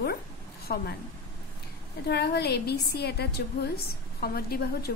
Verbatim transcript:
সমান ধৰা হল এবিসি এটা ত্ৰিভুজ সমদ্বিবাহু